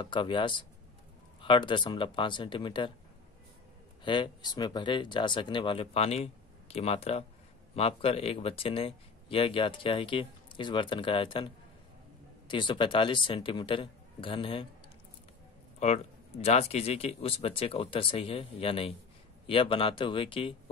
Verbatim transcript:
का व्यास आठ दशमलव पाँच सेंटीमीटर है। इसमें भरे जा सकने वाले पानी की मात्रा मापकर एक बच्चे ने यह ज्ञात किया है कि इस बर्तन का आयतन तीन सौ पैंतालीस सेंटीमीटर घन है और जांच कीजिए कि उस बच्चे का उत्तर सही है या नहीं, यह बनाते हुए कि